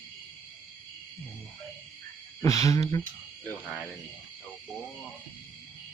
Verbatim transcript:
เริ่มหายเลยนี่โอ้โห